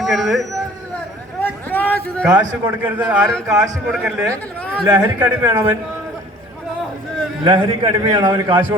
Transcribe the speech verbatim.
കാശ് കൊടുക്കരുത്, ആരും കാശ് കൊടുക്കരുത്. ലഹരിക്കടിമയാണ് അവൻ, ലഹരിക്കടിമയാണ് അവൻ കാശ്